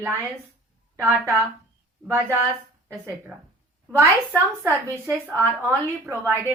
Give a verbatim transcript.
Reliance, Tata, Bajaj, et cetera. Why some services are only provided